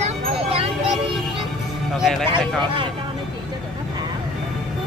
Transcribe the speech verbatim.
Ok lấy thầy con.